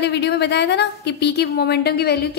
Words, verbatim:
video में बताया था ना कि पी की मोमेंटम की वैल्यू